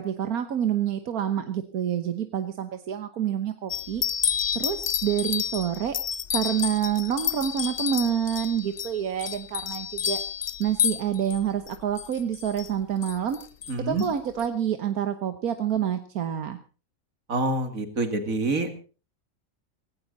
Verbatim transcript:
karena aku minumnya itu lama gitu ya. Jadi pagi sampai siang aku minumnya kopi. Terus dari sore karena nongkrong sama teman gitu ya, dan karena juga masih ada yang harus aku lakuin di sore sampai malam, itu aku Mhm. lanjut lagi antara kopi atau enggak matcha. Oh gitu. Jadi